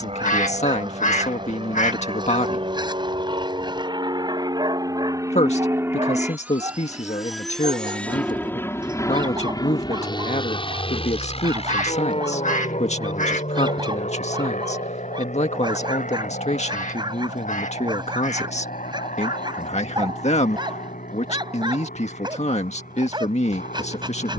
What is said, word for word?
can be assigned for the soul being united to the body. First, because since those species are immaterial and immovable, knowledge of movement in matter would be excluded from science, which knowledge is proper to natural science, and likewise all demonstration through moving and material causes. And I hunt them, which in these peaceful times is for me a sufficient